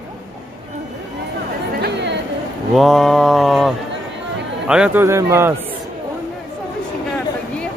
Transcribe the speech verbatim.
와, 아리가또 고자이마스.